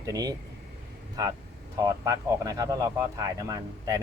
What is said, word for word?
ตัวนี้ถอดถอดปลั๊กออกนะครับแล้วเราก็ถ่ายน้ำมันแต่